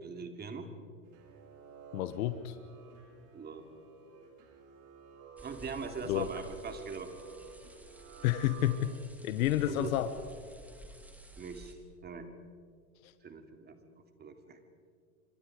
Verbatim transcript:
البيانو. مظبوط. الله. قلت يا عم اسئله صعبه، ما ينفعش كده بقى. اديني انت سؤال صعب. ماشي تمام.